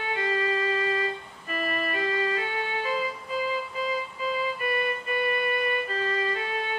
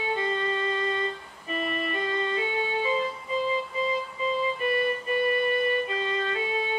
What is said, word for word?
(no speech)